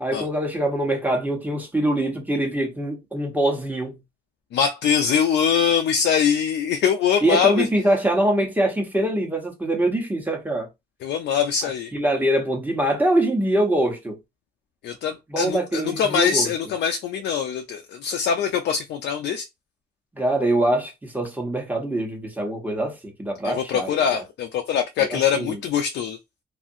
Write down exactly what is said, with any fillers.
Aí quando o cara chegava no mercadinho, tinha uns pirulitos que ele via com, com um pozinho. Matheus, eu amo isso aí. Eu E é tão amava, difícil achar, normalmente você acha em feira livre, essas coisas é meio difícil achar. eu amava isso aí. Aquilo ali era bom demais. Até hoje em dia eu gosto. Eu, ta- eu, Bom nu- eu daquele hoje nunca em dia eu mais, eu nunca gosto. mais comi, não. Eu te- você sabe onde é que eu posso encontrar um desse? Cara, eu acho que só se for no Mercado Livre, ver se é alguma coisa assim, que dá Eu pra vou achar, procurar, cara. eu vou procurar, porque E aquilo era muito assim, gostoso.